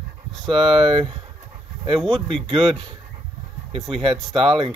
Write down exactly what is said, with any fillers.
So it would be good if we had Starlink